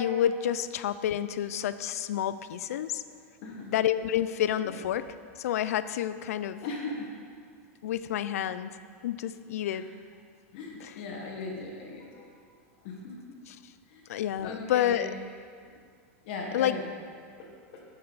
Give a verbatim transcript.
you would just chop it into such small pieces that it wouldn't fit on the fork. So I had to kind of, with my hand, just eat it. Yeah, I get it. I get it. Yeah, okay. But yeah, like.